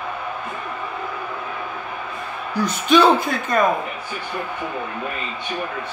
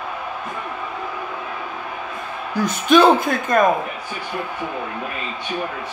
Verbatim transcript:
You still kick out. At six foot four, weighing two hundred.